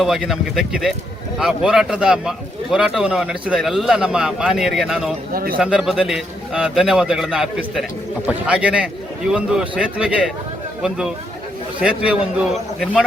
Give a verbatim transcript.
ನಮಗೆ ದಕ್ಕಿದೆ. ಆ ಹೋರಾಟದ ಹೋರಾಟವನ್ನು ನಡೆಸಿದ ಎಲ್ಲ ನಮ್ಮ ಮಾನೀಯರಿಗೆ ನಾನು ಈ ಸಂದರ್ಭದಲ್ಲಿ ಧನ್ಯವಾದಗಳನ್ನು ಅರ್ಪಿಸ್ತೇನೆ. ಹಾಗೇನೆ ಈ ಒಂದು ಸೇತುವೆಗೆ ಒಂದು ಸೇತುವೆ ಒಂದು ನಿರ್ಮಾಣ